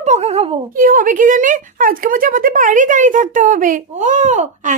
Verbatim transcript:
বকা খাবো। কি হবে কি জানি, আজকে মুঝে আমাদের বাইরে দাঁড়িয়ে থাকতে হবে। ও